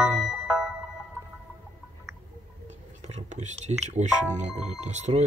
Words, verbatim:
пропустить. Очень много тут настроек.